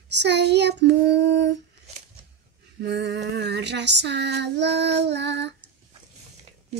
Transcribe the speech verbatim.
sayapmu merasa lelah.